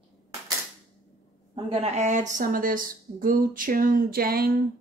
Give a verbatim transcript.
I'm going to add some of this Gochujang